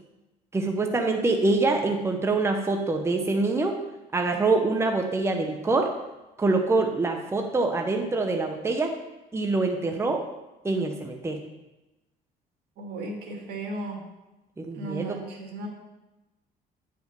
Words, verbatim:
que supuestamente ella encontró una foto de ese niño, agarró una botella de licor, colocó la foto adentro de la botella y lo enterró en el cementerio. Uy, qué feo. El miedo. No manches, no.